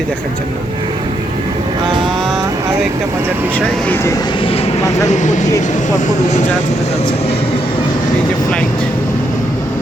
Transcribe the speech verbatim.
দেখার জন্য। আরও একটা মজার বিষয়, এই যে মাথার উপর দিয়ে পরপর উড়োজাহাজ চলে যাচ্ছে, এই যে ফ্লাইট।